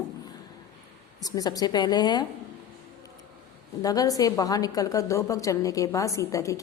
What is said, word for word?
इसमें सबसे पहले है, नगर से बाहर निकलकर दो पग चलने के बाद सीता की